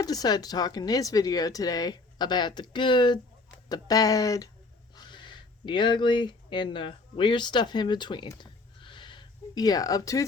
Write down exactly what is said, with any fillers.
I decided to talk in this video today about the good, the bad, the ugly, and the weird stuff in between. Yeah, up to